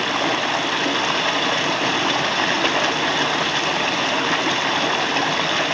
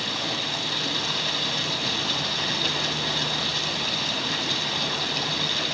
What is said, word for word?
(no speech)